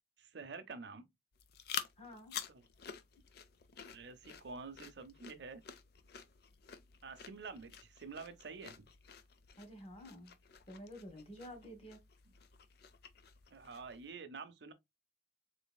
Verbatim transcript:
शहर का नाम? हाँ। ऐसी कौन सी सब्जी है? हाँ, शिमला मिर्च। शिमला मिर्च सही है। अरे हाँ, तो मैंने तो तुरंत ही जवाब दे दिया। हाँ, ये नाम सुना